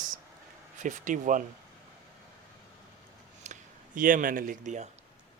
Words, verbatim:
Fifty one, ये मैंने लिख दिया।